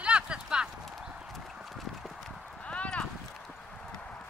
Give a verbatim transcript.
Ляг спать!